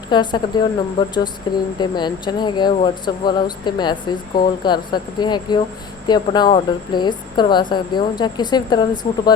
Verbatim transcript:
ਕਰ ਸਕਦੇ ਹੋ। ਨੰਬਰ ਜੋ ਸਕਰੀਨ ਤੇ ਮੈਂਸ਼ਨ ਹੈਗਾ WhatsApp ਵਾਲਾ, ਉਸ ਤੇ ਮੈਸੇਜ ਕਾਲ ਕਰ ਸਕਦੇ ਹੈਗੇ ਹੋ ਤੇ ਆਪਣਾ ਆਰਡਰ ਪਲੇਸ ਕਰਵਾ ਸਕਦੇ ਹੋ। ਜਾਂ ਕਿਸੇ ਵੀ ਤਰ੍ਹਾਂ ਦੇ ਸੂਟ